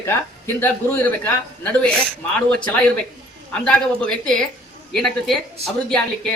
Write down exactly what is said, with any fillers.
ಹಿಂದ ಗುರು ಇರಬೇಕಾ, ನಡುವೆ ಮಾಡುವ ಛಲ ಇರ್ಬೇಕು. ಅಂದಾಗ ಒಬ್ಬ ವ್ಯಕ್ತಿ ಏನಾಗ್ತೈತಿ, ಅಭಿವೃದ್ಧಿ ಆಗ್ಲಿಕ್ಕೆ